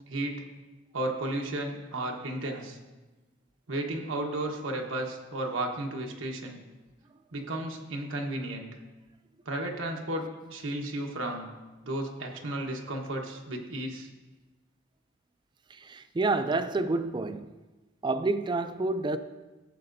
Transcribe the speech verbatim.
heat, or pollution are intense. Waiting outdoors for a bus or walking to a station becomes inconvenient. Private transport shields you from those external discomforts with ease. Yeah, that's a good point. Public transport does